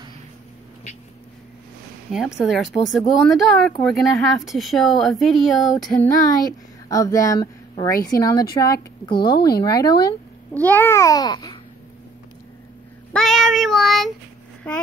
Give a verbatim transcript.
Yep, so they are supposed to glow in the dark. We're going to have to show a video tonight of them racing on the track glowing, right, Owen? Yeah. Bye, everyone.